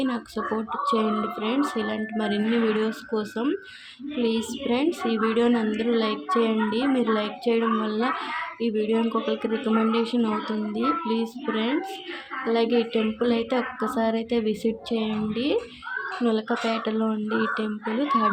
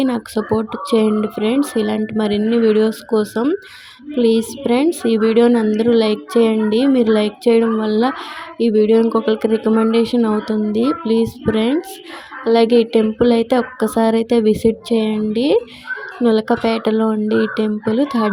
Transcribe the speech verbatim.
నాకు సపోర్ట్ చేయండి ఫ్రెండ్స్. ఇలాంటి మరిన్ని వీడియోస్ కోసం ప్లీజ్ ఫ్రెండ్స్ ఈ వీడియోని అందరూ లైక్ చేయండి. మీరు లైక్ చేయడం వల్ల ఈ వీడియో ఇంకొకరికి రికమెండేషన్ అవుతుంది. Please friends. అలాగే ఈ టెంపుల్ అయితే ఒక్కసారి అయితే విజిట్ చేయండి. నులకపేటలో ఉండి ఈ టెంపుల్ థర్డ్